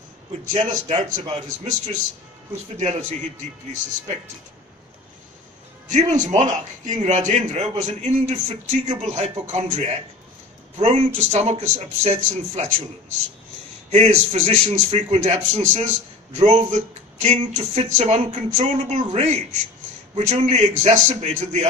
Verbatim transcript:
with jealous doubts about his mistress, whose fidelity he deeply suspected. Jeevan's monarch, King Rajendra, was an indefatigable hypochondriac, prone to stomach upsets and flatulence. His physician's frequent absences drove the king to fits of uncontrollable rage, which only exacerbated the